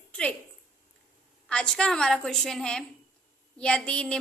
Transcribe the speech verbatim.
Trick. आज का हमारा क्वेश्चन है, यदि